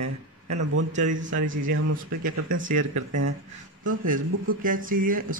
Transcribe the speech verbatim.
हैं, है ना, बहुत सारी सारी चीज़ें हम उस पर क्या करते हैं, शेयर करते हैं। तो फेसबुक को क्या चाहिए,